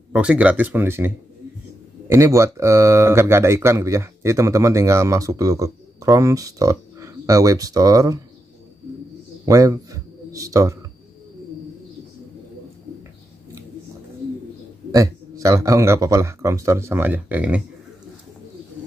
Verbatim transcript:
proxy gratis pun di sini. Ini buat uh, agar gak ada iklan gitu ya. Jadi teman-teman tinggal masuk dulu ke Chrome Store, uh, Web Store, Web Store. Eh, salah. Oh, nggak apa-apa lah. Chrome Store sama aja kayak gini.